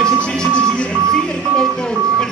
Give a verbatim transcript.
Mensen die het vieren ook